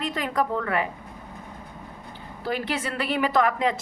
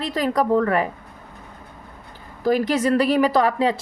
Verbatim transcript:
तो इनका बोल रहा है, तो इनकी ज़िंदगी में तो आपने